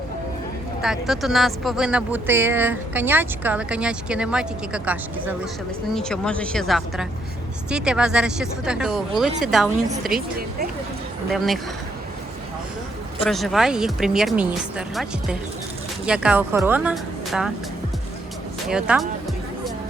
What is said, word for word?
Так, тут у нас повинна бути конячка, але конячки немає, тільки какашки залишились. Ну нічого, може ще завтра. Стійте, я вас зараз ще сфотографую. До вулиці Даунінг-стріт, де в них проживає їх прем'єр-міністр. Бачите, яка охорона? Так. І отам